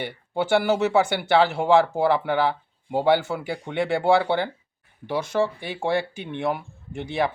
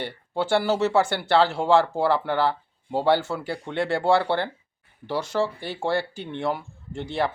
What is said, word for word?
পঁচানব্বই percent charge হওয়ার পর আপনারা মোবাইল ফোনকে খুলে ব্যবহার করেন। দর্শক, এই কয়েকটি নিয়ম যদি